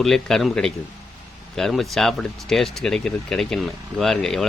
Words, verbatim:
ஊர்லேயே கரும்பு கிடைக்குது. கரும்பு சாப்பிட டேஸ்ட் கிடைக்கிறது கிடைக்கணுமே. இங்கே பாருங்க எவ்வளோ